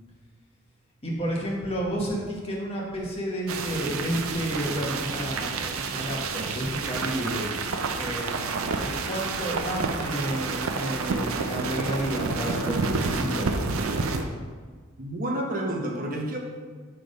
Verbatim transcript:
Y por ejemplo, vos sentís que en una P C de este, de este, de este calibre, ¿cuánto RAM me agregaría para el? Buena pregunta, porque es que